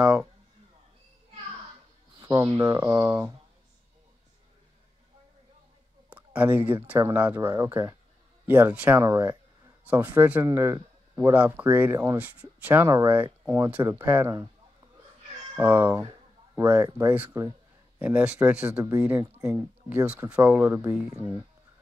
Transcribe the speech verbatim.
out from the, uh, I need to get the terminology right. Okay. Yeah, the channel rack. So I'm stretching the what I've created on the channel rack onto the pattern uh, rack, basically. And that stretches the bead and, and gives control of the bead and